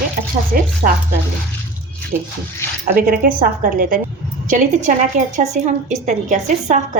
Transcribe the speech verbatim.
अच्छा से साफ़ कर लें। देखिए अब एक रखे साफ़ कर लेते हैं। चलिए तो चना के अच्छा से हम इस तरीक़े से साफ़ कर